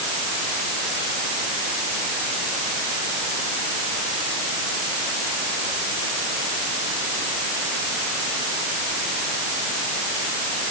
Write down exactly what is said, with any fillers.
(no speech)